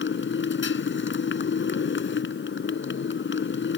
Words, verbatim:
(no speech)